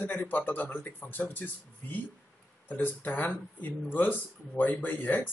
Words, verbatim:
imaginary part of the analytic function, which is v, that is tan inverse y by x